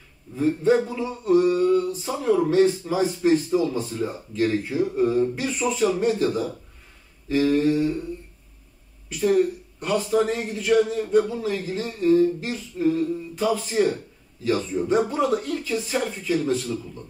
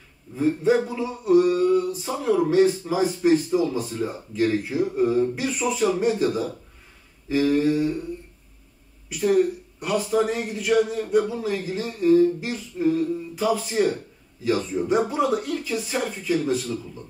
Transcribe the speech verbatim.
Ve, ve bunu e, sanıyorum MySpace'te olması gerekiyor. E, bir sosyal medyada e, işte hastaneye gideceğini ve bununla ilgili e, bir e, tavsiye yazıyor. Ve burada ilk kez selfie kelimesini kullanıyor.